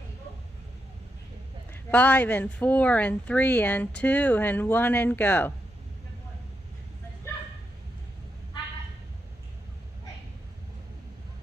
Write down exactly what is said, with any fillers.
Five and four and three and two and one and go.